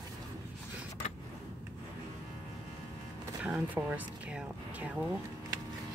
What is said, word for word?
Pine Forest cow, cowl.